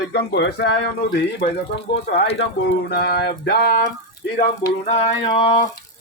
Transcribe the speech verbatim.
Ikan bahasa yang nudi bahasa Tonggo tu hai dam burunai dam, idam burunai yo.